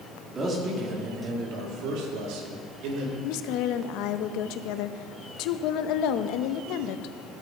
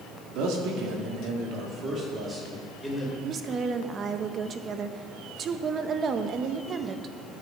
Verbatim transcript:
Thus began and ended our first lesson in the... Miss Kyle and I will go together, two women alone and independent.